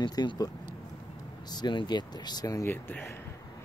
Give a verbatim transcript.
anything, but it's gonna get there. It's gonna get there.